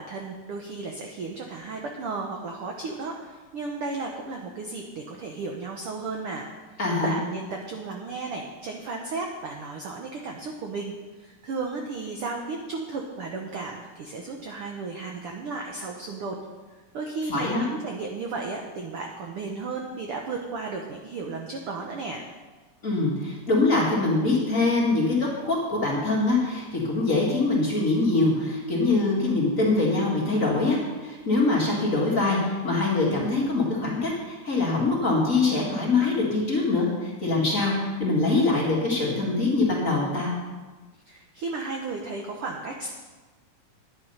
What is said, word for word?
thân đôi khi là sẽ khiến cho cả hai bất ngờ hoặc là khó chịu đó. Nhưng đây là cũng là một cái dịp để có thể hiểu nhau sâu hơn mà. À. Bạn nên tập trung lắng nghe này, tránh phán xét và nói rõ những cái cảm xúc của mình. Thường thì giao tiếp trung thực và đồng cảm thì sẽ giúp cho hai người hàn gắn lại sau xung đột. Đôi khi thì những trải nghiệm như vậy tình bạn còn bền hơn vì đã vượt qua được những hiểu lầm trước đó nữa nè. Ừ, đúng là khi mình biết thêm những cái góc khuất của bản thân á, thì cũng dễ khiến mình suy nghĩ nhiều, kiểu như cái niềm tin về nhau bị thay đổi á. Nếu mà sau khi đổi vai mà hai người cảm thấy có một cái khoảng cách hay là không có còn chia sẻ thoải mái được như trước nữa, thì làm sao để mình lấy lại được cái sự thân thiết như ban đầu ta? Khi mà hai người thấy có khoảng cách